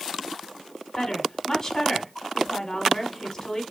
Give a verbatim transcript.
Better, much better, replied Oliver, hastily.